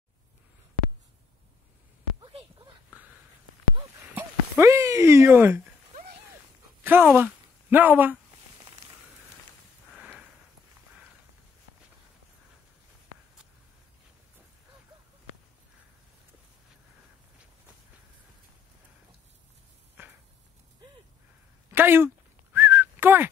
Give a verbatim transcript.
Okay, kom maar. Hoi, jongen. Ga, Alba. Naar Alba. Caillou. Kom maar.